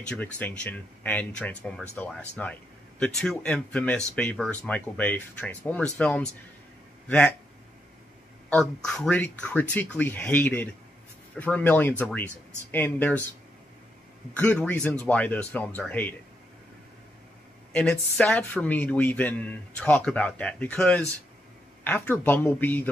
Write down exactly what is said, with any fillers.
Age of Extinction and Transformers The Last Knight. The two infamous Bayverse Michael Bay Transformers films that are criti critically hated for millions of reasons. And there's good reasons why those films are hated. And it's sad for me to even talk about that, because after Bumblebee, the